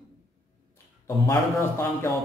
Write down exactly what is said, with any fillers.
तो मर्द का स्थान क्या होता है?